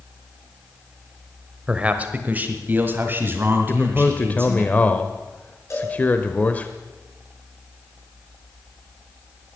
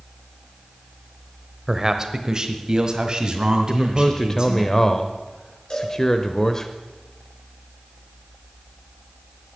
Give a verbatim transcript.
Perhaps because she feels how she's wronged You're you. supposed to tell me all. Secure a divorce